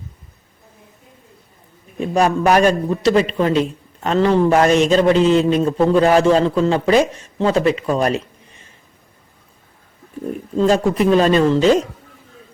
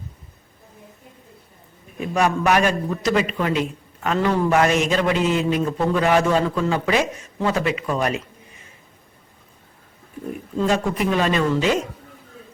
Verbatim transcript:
బాగా గుర్తు పెట్టుకోండి, అన్నం బాగా ఎగరబడి ఇంక పొంగు రాదు అనుకున్నప్పుడే మూత పెట్టుకోవాలి. ఇంకా కుకింగ్లోనే ఉంది.